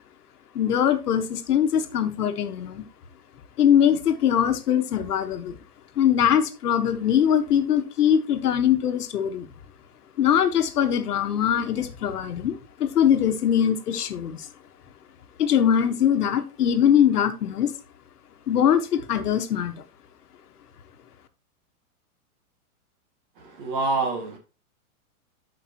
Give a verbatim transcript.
That persistence is comforting, you know. It makes the chaos feel survivable. And that's probably why people keep returning to the story. Not just for the drama it is providing, but for the resilience it shows. It reminds you that even in darkness, bonds with others matter. Wow,